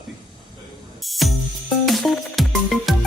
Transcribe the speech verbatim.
(no speech)